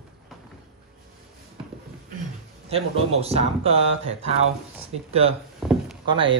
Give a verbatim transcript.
Thêm một đôi màu xám thể thao sneaker. Con này